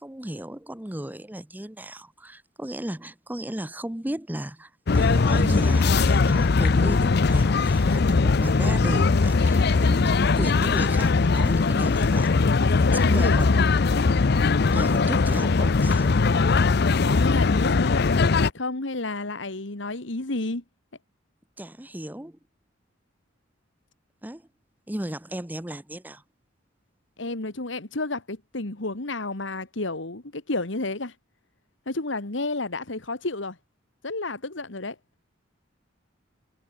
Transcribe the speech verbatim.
không hiểu cái con người ấy là như thế nào. Có nghĩa là có nghĩa là không biết là không hay là lại nói ý gì? Chả hiểu. Đấy. Nhưng mà gặp em thì em làm như thế nào? Em nói chung em chưa gặp cái tình huống nào mà kiểu cái kiểu như thế cả. Nói chung là nghe là đã thấy khó chịu rồi. Rất là tức giận rồi đấy.